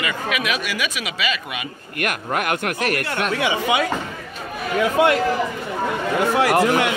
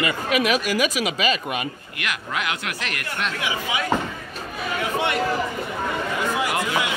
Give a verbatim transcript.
And that, and that's in the back, Ron. Yeah, right. I was gonna say it's not. We got a fight. We got a fight. We got a fight. Oh,